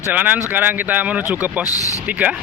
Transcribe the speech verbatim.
Jalanan sekarang kita menuju ke pos tiga.